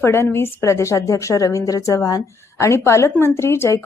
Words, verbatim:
फडणवीस, प्रदेशाध्यक्ष रवींद्र चव्हाण आणि पालकमंत्री जयकुमार